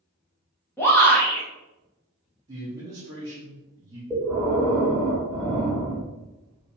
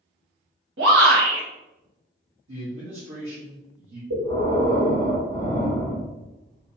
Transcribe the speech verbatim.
Why? The administration ye